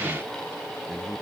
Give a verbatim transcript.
And he